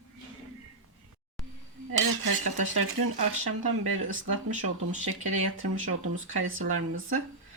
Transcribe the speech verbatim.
Evet arkadaşlar, dün akşamdan beri ıslatmış olduğumuz, şekere yatırmış olduğumuz kayısılarımızı